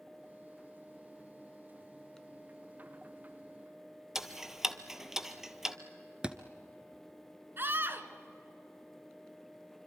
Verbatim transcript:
(no speech)